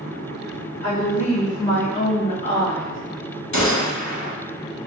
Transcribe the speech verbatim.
I believe my own eyes.